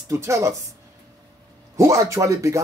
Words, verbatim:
to tell us who actually began